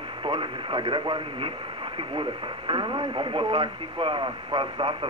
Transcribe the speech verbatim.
história do Instagram, agora ninguém segura. Ah, vamos botar aqui com, a, com as datas